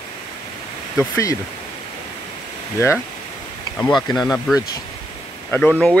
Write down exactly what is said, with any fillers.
to feed. Yeah? I'm walking on a bridge. I don't know where